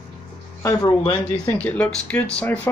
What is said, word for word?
Overall then, do you think it looks good so far?